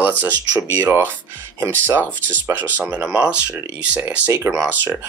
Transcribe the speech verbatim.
lets us tribute off himself to special summon a monster, you say, a sacred monster,